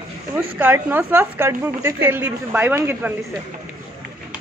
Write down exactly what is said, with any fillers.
skirt न स्कार्टবোৰ গোটেই sell দি দিছে বাই ওৱান গেট ওৱান দিছে